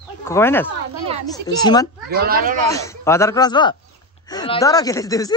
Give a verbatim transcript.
को को माइनस सिमन हजार क्रस भयो दर खेलेछ देउसी